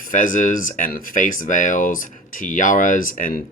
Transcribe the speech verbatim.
fezzes and face veils, tiaras and